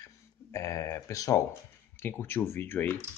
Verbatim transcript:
É, pessoal, quem curtiu o vídeo aí,